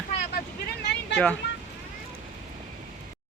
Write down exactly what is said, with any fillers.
Kaya baju biru main baju mah.